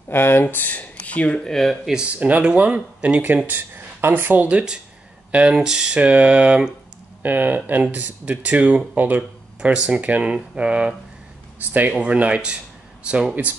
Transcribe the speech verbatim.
And here uh, is another one, and you can t unfold it, and um, uh, and the two other person can uh, stay overnight. So it's